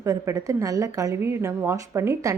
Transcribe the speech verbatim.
பருப்பு எடுத்து நல்லா கழுவி நம்ம வாஷ் பண்ணி தண்ணி